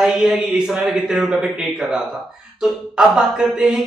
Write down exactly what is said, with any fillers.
ये है कि इस समय में कितने रुपए पे ट्रेड कर रहा था। तो अब बात करते हैं